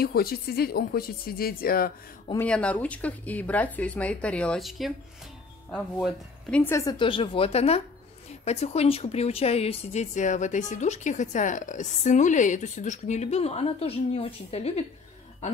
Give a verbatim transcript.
не хочет сидеть, он хочет сидеть э, у меня на ручках и брать все из моей тарелочки. Вот. Принцесса тоже, вот она. Потихонечку приучаю ее сидеть в этой сидушке, хотя сынуля эту сидушку не любил, но она тоже не очень-то любит.